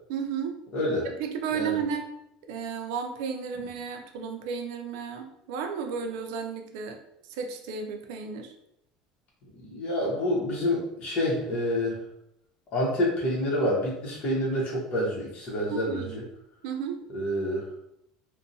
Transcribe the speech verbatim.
Hı hı. E, Öyle. peki böyle Yani hani e, Van peyniri mi, tulum peyniri mi? Var mı böyle özellikle seçtiği bir peynir? ya bu bizim şey e, Antep peyniri var. Bitlis peynirine çok benziyor. İkisi benzer Hmm. gerçi. Hı hı.